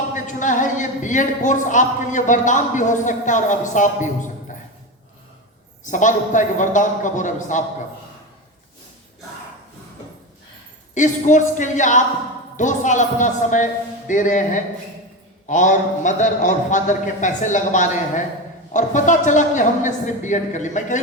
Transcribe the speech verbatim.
आपने चुना है, ये बीएड कोर्स आपके लिए वरदान भी हो सकता है और अभिशाप भी हो सकता है। सवाल उठता है कि वरदान कब और अभिशाप कब? इस कोर्स के लिए आप दो साल अपना समय दे रहे हैं और मदर और फादर के पैसे लगवा रहे हैं और पता चला कि हमने सिर्फ बीएड कर ली। मैं